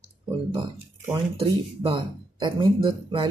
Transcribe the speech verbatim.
whole bar, zero point three bar. That means the value